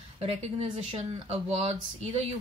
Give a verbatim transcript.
recognition awards. Either you